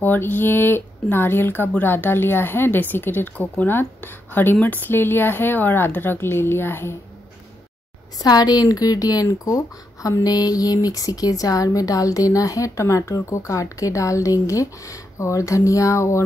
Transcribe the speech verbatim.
और ये नारियल का बुरादा लिया है, डेसिकेटेड कोकोनट, हरी मिर्च ले लिया है और अदरक ले लिया है। सारे इंग्रेडिएंट को हमने ये मिक्सी के जार में डाल देना है। टमाटर को काट के डाल देंगे और धनिया और